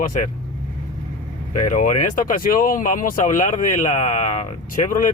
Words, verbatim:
hacer. Pero en esta ocasión vamos a hablar de la Chevrolet